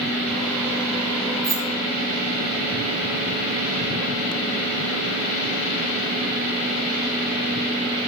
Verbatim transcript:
(no speech)